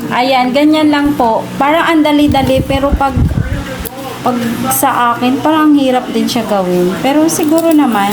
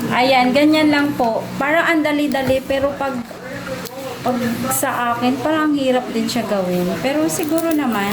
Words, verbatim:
Ayan, ganyan lang po. Parang andali-dali, pero pag, pag sa akin, parang hirap din siya gawin. Pero siguro naman,